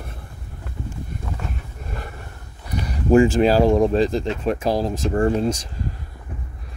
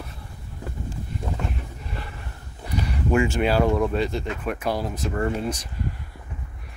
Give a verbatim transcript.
weirds me out a little bit that they quit calling them Suburbans.